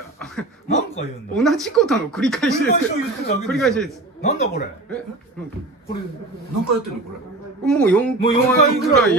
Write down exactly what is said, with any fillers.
なんか言うんだ。同じことの繰り返しです。繰り返しです。なんだこれ。え、これ何回やってんのこれ。もうよんかいぐらい。